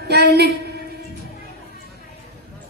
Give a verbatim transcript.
Yani